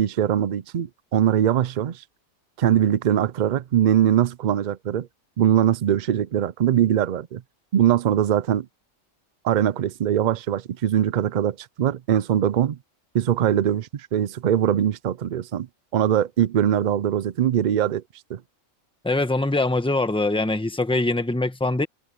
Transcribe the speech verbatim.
işe yaramadığı için onlara yavaş yavaş kendi bildiklerini aktararak nenini nasıl kullanacakları, bununla nasıl dövüşecekleri hakkında bilgiler verdi. Bundan sonra da zaten Arena Kulesi'nde yavaş yavaş iki yüzüncü kata kadar çıktılar. En son da Gon Hisoka ile dövüşmüş ve Hisoka'yı vurabilmişti hatırlıyorsan. Ona da ilk bölümlerde aldığı rozetini geri iade etmişti. Evet, onun bir amacı vardı. Yani Hisoka'yı yenebilmek falan değil.